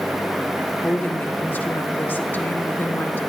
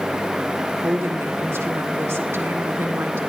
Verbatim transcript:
Everybody